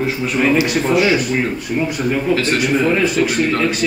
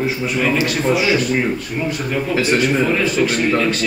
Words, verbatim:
Έξι φορές. Συγγνώμη, σας διακόπτω. Έξι φορές.